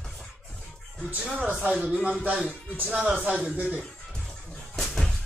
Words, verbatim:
打ちながらサイドに今みたいに打ちながらサイドに出ていく。